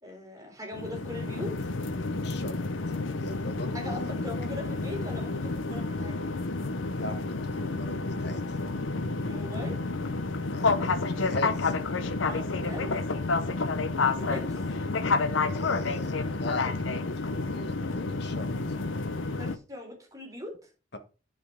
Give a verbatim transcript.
حاجه موجوده في كل البيوت؟ مش شرط. حاجه اصلا بتبقى موجوده في البيت ولا ممكن تكون لا ممكن تكون بره البيت عادي. موبايل؟ All passengers and cabin crew should now be seated with their seatbelts securely fastened. The cabin lights will remain dim for landing. موجود في كل البيوت؟